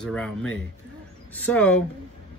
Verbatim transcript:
around me. So